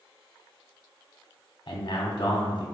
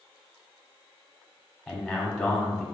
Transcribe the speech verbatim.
And now dawned the